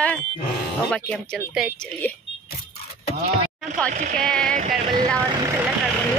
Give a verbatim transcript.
और बाकी हम चलते हैं। चलिए हम पहुंच चुके हैं करबला और हम चल रहे करबला।